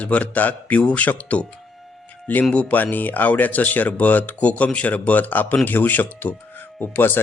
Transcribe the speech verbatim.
भरताक पिऊ शकतो. लिंबू पाणी, आवळ्याचं सरबत, कोकम सरबत आपण घेऊ शकतो. उपवासाच्या